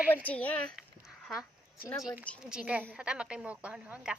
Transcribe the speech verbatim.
Quên chị ha. Hả? Chị, chị, chị, chị đây, ta mặc cái một của nó gặp.